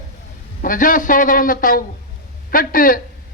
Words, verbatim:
ಪ್ರಜಾಸೌಧವನ್ನು ತಾವು ಕಟ್ಟಿ